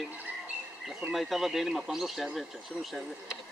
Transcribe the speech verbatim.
La formalità va bene, ma quando serve, cioè se non serve